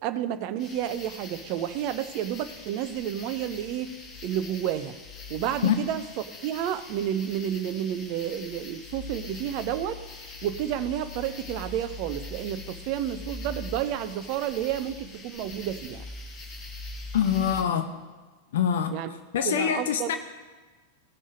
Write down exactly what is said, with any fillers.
قبل ما تعملي فيها اي حاجه تشوحيها بس يا دوبك تنزل الميه اللي ايه اللي جواها، وبعد كده صفيها من ال من ال من ال الصوص اللي فيها دوت، وابتدي اعمليها بطريقتك العاديه خالص، لان التصفيه من الصوص ده بتضيع الزفاره اللي هي ممكن تكون موجوده فيها. اه اه يعني بس هي تستحمل